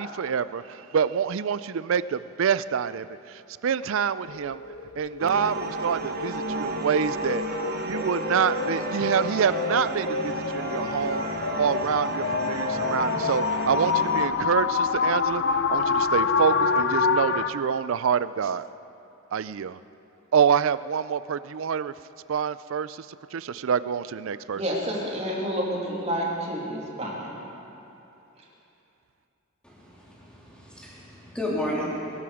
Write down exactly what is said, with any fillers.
forever, but want, he wants you to make the best out of it. Spend time with him, and God will start to visit you in ways that you will not be, you have, he have not been to visit you in your home or around your familiar surroundings. So I want you to be encouraged, Sister Angela. I want you to stay focused and just know that you're on the heart of God. I yield. Oh, I have one more person. Do you want her to respond first, Sister Patricia, or should I go on to the next person? Yes, Sister Angela, would you like to respond? Good morning.